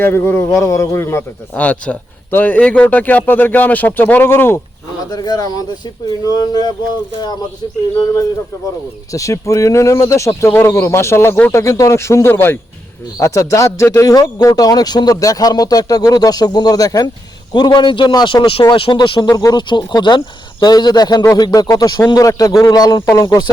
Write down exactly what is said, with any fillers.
আমি গরু বড় বড় গরু মাথাইতেছি। আচ্ছা, তো এই গরুটা কি আপনাদের গ্রামে সবচেয়ে বড় গরু? আমাদের গ্রামে আমাদের শিবপুর ইউনিয়নে বলতে আমাদের শিবপুর ইউনিয়নের মধ্যে সবচেয়ে বড় গরু। আচ্ছা, শিবপুর ইউনিয়নের মধ্যে সবচেয়ে বড় গরু। মাশাআল্লাহ, গরুটা কিন্তু অনেক সুন্দর ভাই। আচ্ছা, জাত যেটাই হোক গরুটা অনেক সুন্দর, দেখার মতো একটা গরু। দর্শক বন্ধুরা দেখেন, কুরবানির জন্য আসলে সবাই সুন্দর সুন্দর গরু খোঁজেন। তো এই যে দেখেন রফিক ভাই কত সুন্দর একটা গরু লালন পালন করছে।